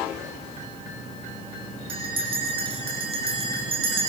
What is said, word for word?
(no speech)